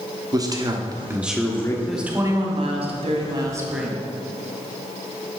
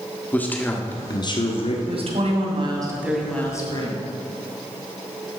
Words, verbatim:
was town conservative? It was twenty-one miles to thirty miles spring.